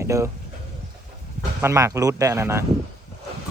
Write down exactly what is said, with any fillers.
เด้อมันหมากรุดได้นะนะ